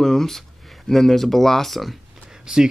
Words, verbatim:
blooms, and then there's a blossom. So you